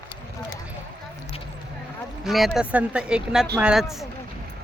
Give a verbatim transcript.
मी आता संत एकनाथ महाराज